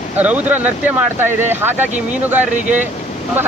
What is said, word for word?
ರೌದ್ರ ನೃತ್ಯ ಮಾಡ್ತಾ ಇದೆ. ಹಾಗಾಗಿ ಮೀನುಗಾರರಿಗೆ